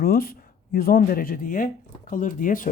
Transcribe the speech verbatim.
yüz on derece diye kalır diye söylüyoruz.